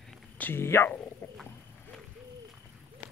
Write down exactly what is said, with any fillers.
Ciao!